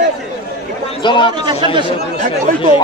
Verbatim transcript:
জনাব